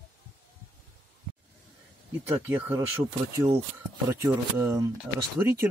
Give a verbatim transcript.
Итак, я хорошо протер, протер э, растворитель.